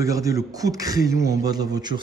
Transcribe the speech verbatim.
Regardez le coup de crayon en bas de la voiture.